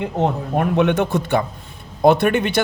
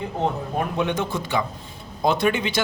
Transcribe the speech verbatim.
own own बोले तो खुद का ऑथोरिटी विच